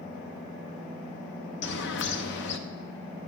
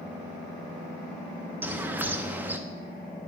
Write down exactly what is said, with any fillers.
(no speech)